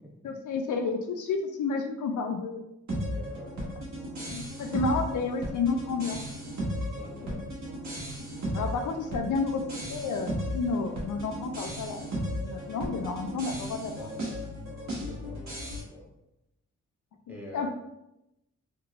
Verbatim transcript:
Donc c'est c'est tout de suite, on s'imagine qu'on parle d'eux. Ça c'est marrant, c'est oui, c'est une autre ambiance. Alors par contre, il serait bien de repousser euh, si nos, nos enfants ne parlent pas la langue, et normalement on n'a pas le droit de la parler. Et euh...